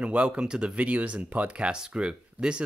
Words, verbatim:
and welcome to the Videos and Podcasts group. This is